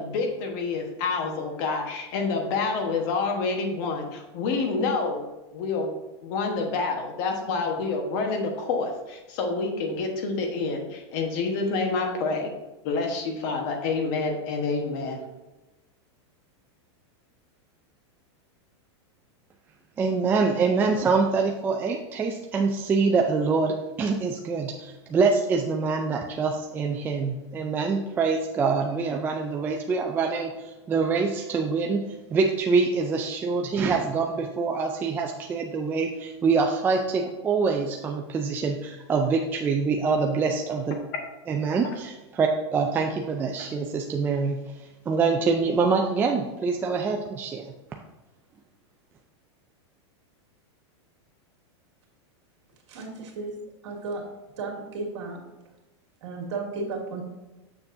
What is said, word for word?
victory is ours, oh God, and the battle is already won. We know we'll won the battle. That's why we are running the course so we can get to the end. In Jesus' name I pray. Bless you, Father. Amen and amen. Amen. Amen. Psalm thirty-four eight. Taste and see that the Lord is good. Blessed is the man that trusts in him. Amen. Praise God. We are running the race. We are running the race to win. Victory is assured. He has gone before us. He has cleared the way. We are fighting always from a position of victory. We are the blessed of the... Amen. Praise God. Thank you for that share, Sister Mary. I'm going to mute my mic again. Please go ahead and share. My sisters, I got, don't give up. Um, don't give up on